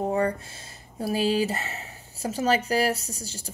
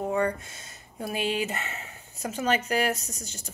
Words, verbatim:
Or you'll need something like this. This is just a